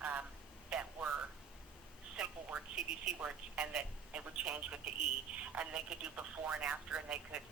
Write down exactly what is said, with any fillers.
um, that were simple words, C B C words, and that it would change with the E. And they could do before and after, and they could